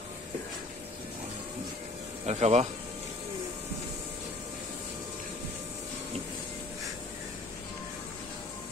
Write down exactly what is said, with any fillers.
Merhaba.